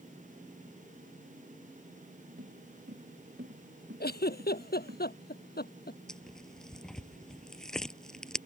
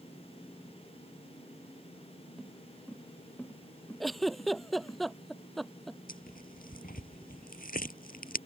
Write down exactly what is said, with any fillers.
(no speech)